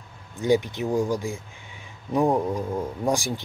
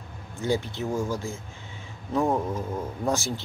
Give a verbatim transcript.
для питьевой воды. Но нас интересует